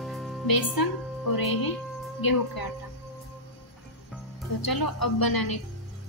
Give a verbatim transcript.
बेसन और ये है गेहूं का आटा। तो चलो अब बनाने